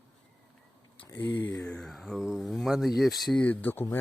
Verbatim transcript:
І в мене є всі документи.